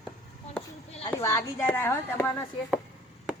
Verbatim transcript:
વાગી જાય હો તમારો શેઠ